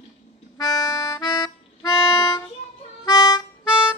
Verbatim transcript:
(no speech)